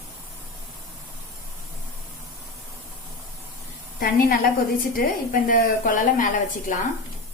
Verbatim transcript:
தண்ணி நல்லா கொதிச்சுட்டு இப்ப இந்த குழலை மேல வச்சுக்கலாம்.